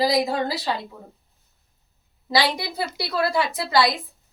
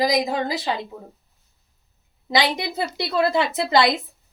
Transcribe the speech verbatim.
আপনারা এই ধরনের শাড়ি পরুন। নাইনটিন ফিফটি করে থাকছে প্রাইস।